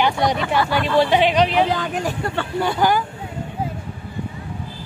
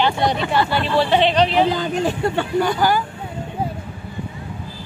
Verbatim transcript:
प्यास लग रही प्यास लगी बोलता रहेगा भैया आगे लेके